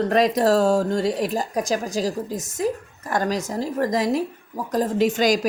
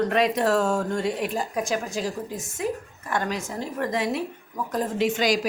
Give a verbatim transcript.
రైతో నూరి ఇట్లా కచ్చాపచ్చగా కుట్టిస్తే కారం వేసాను. ఇప్పుడు దాన్ని మొక్కలు డీప్ ఫ్రై అయిపోయి